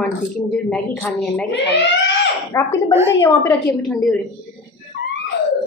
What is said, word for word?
Aunty कि मुझे Maggi खानी है, मैगी खानी है। आपके लिए बन गई है, वहाँ पे रखी है, अभी ठंडी हो रही है।